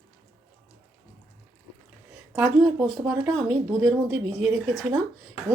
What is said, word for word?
কাজু আর পোস্ত বাটাটা আমি দুধের মধ্যে ভিজিয়ে রেখেছিলাম এবং